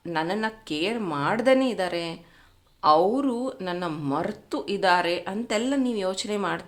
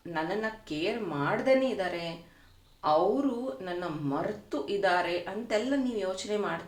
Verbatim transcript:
ನನ್ನನ್ನು ಕೇರ್ ಮಾಡ್ದೇ ಇದ್ದಾರೆ, ಅವರು ನನ್ನ ಮರೆತು ಇದ್ದಾರೆ ಅಂತೆಲ್ಲ ನೀವು ಯೋಚನೆ ಮಾಡ್ತಾ